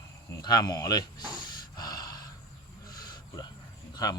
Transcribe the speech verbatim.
ข้าหมอเลยข้า